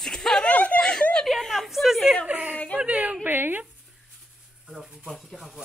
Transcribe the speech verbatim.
sekarang dia nafsu dia yang pengen. Ada yang pengen. Ada plasiknya kagak.